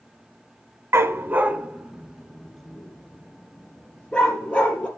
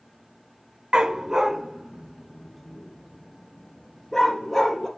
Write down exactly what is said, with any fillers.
(no speech)